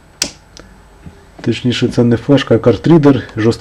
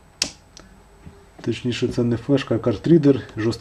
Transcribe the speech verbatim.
Точніше, це не флешка, а картридер,